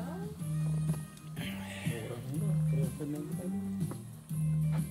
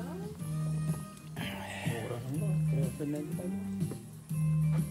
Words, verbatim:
Murah enggak, kelihatan lagi.